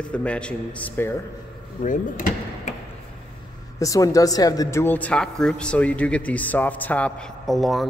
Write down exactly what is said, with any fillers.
the matching spare rim. This one does have the dual top group, so you do get the soft top along